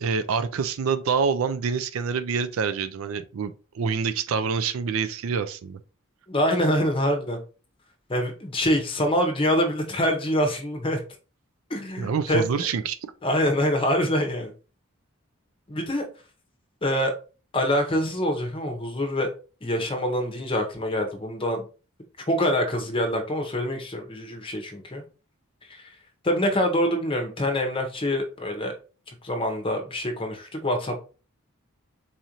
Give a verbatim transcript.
e, arkasında dağ olan deniz kenarı bir yeri tercih ediyorum. Hani bu oyundaki davranışım bile etkiliyor aslında. Aynen aynen harbiden. Yani şey sanal bir dünyada bile tercihin aslında net. Ya bu He- huzur çünkü. Aynen aynen harbiden yani. Bir de e, alakasız olacak ama huzur ve yaşam alanı deyince aklıma geldi. Bundan çok alakası geldi aklıma ama söylemek istiyorum. Üzücü bir şey çünkü. Tabii ne kadar doğru da bilmiyorum. Bir tane emlakçı böyle çok zamanda bir şey konuşmuştuk. WhatsApp